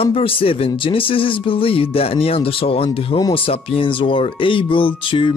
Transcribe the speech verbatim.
Number seven. Geneticists believe that Neanderthal and Homo sapiens were able to